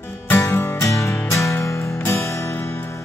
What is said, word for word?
(no speech)